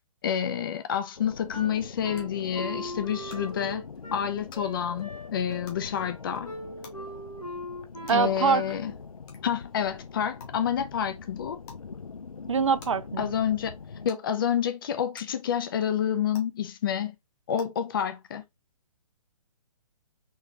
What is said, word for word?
Eee, aslında takılmayı sevdiği, işte, bir sürü de alet olan, eee, dışarıda. Eee, park. Eee Hah, evet, park ama ne parkı bu? Luna Park mı? Az önce yok, az önceki o küçük yaş aralığının ismi o o parkı.